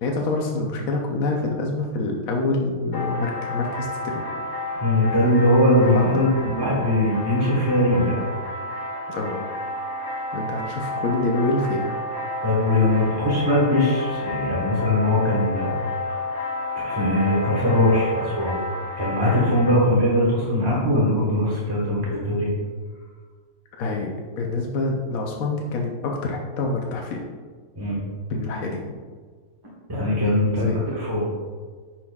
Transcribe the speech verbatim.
هي تعتبر أصلًا المشكلة كلّها في الأزمة في الأول اللي هو مرك مركز تدريب. إمم، ده اللي هو المحطة الواحد بي بينشئ فيها ال آه، أنت هتشوف كل الويل فيها. طب ولمّا بتخش بقى الجيش يعني مثلًا هو كان في كفر راشد في أسوان، كان معاه تليفون بقى وكان بيقدر يتواصل معاكم والّا برضه نفس الكلام زي ما أنت بتقول إيه؟ أي بالنسبة لأسوان دي كانت أكتر حتّة هو مرتاح فيها، إمم. من الناحية دي. يعني كان زي تليفون.